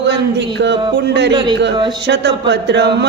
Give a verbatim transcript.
गंधिक Pundarik Shatapatra